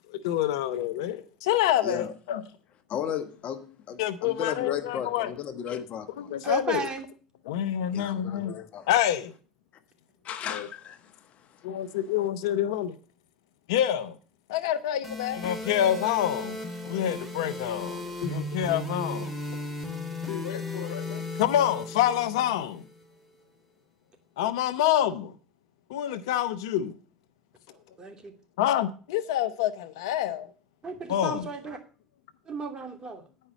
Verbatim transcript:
We're doing all that, man. Chill out, man. Yeah. I wanna. I'll, I'll, yeah, I'm gonna be right back. I'm gonna be right back. Okay. Yeah, hey. You wanna say you wanna say the homie? Yeah. I gotta call you back. You gonna carry us home? We had to break on. You gonna carry us home? Come on, follow us home. Oh, my mama. Who in the car with you? Thank you. Huh? You so fucking loud. Hey, put the phones right there. Put them over on the floor.